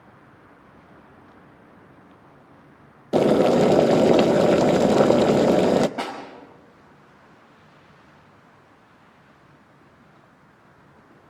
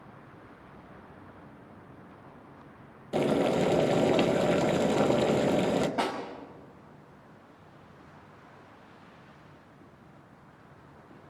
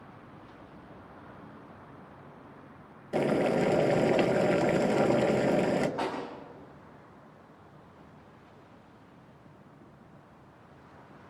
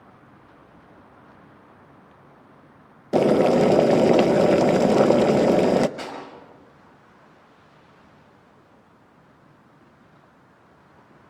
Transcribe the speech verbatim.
(no speech)